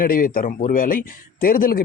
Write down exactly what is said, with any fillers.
இடைவே தரும். ஒருவேளை தேர்தலுக்கு